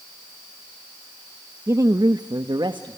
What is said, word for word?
giving Ruth for the rest of